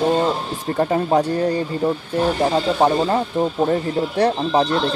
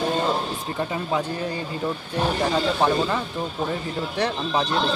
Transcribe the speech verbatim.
তো স্পিকারটা আমি বাজিয়ে এই ভিডিওতে দেখাতে পারবো না, তো পরের ভিডিওতে আমি বাজিয়ে দেখি।